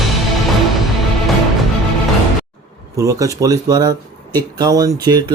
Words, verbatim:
પૂર્વ કચ્છ પોલીસ દ્વારા એકાવન જેટલા